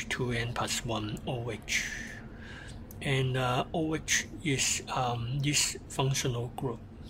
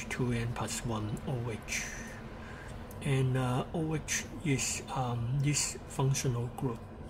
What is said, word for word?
two n plus one O H. And uh, O H is um, this functional group.